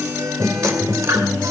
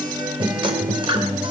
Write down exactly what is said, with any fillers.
(no speech)